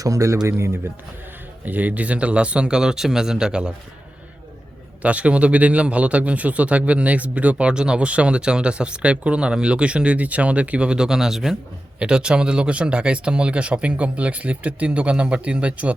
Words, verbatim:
Home delivery নিয়ে নেবেন। এই যে এই ডিজাইনটা লাস্ট ওয়ান কালার হচ্ছে ম্যাজেন্টা কালার। তো আজকের মতো বিদায় নিলাম, ভালো থাকবেন, সুস্থ থাকবেন। নেক্সট ভিডিও পাওয়ার জন্য অবশ্যই আমাদের চ্যানেলটা সাবস্ক্রাইব করুন। আর আমি লোকেশন দিয়ে দিচ্ছি আমাদের কীভাবে দোকানে আসবেন। এটা হচ্ছে আমাদের location Dhaka eastern Mallika shopping complex, লিফটের তিন, দোকান নাম্বার তিন বাই চুয়াত্তর।